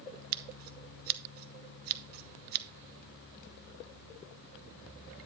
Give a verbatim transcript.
(no speech)